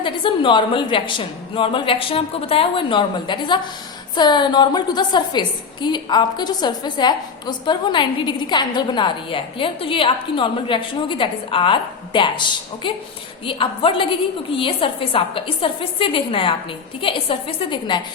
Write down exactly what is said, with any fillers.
That is a normal reaction. Normal reaction आपको बताया हुआ है normal, that is a normal to the surface, कि आपका जो सरफेस है उस पर वो नाइंटी डिग्री का एंगल बना रही है. क्लियर? तो ये आपकी नॉर्मल रिएक्शन होगी, that is are dash. Okay, ये अपवर्ड लगेगी क्योंकि ये सरफेस आपका इस सरफेस से देखना है आपने. ठीक है, इस सरफेस से देखना है.